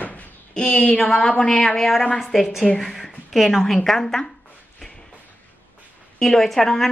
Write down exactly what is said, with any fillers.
Y nos vamos a poner a ver ahora MasterChef, que nos encanta. Y lo echaron a